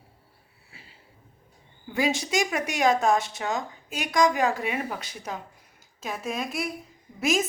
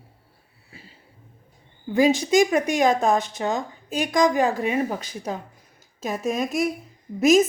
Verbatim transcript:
विंशति प्रतियाताश्च एका व्याघ्रेण भक्षिता। कहते हैं कि बीस